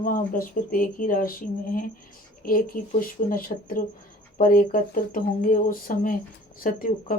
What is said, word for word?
वहाँ बृहस्पति एक ही राशि में है, एक ही पुष्प नक्षत्र पर एकत्रित होंगे। उस समय सतयुग का